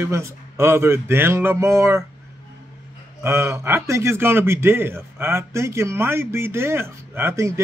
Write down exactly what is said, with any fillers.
Ravens other than Lamar, uh, I think it's going to be Dev. I think it might be Dev. I think Dev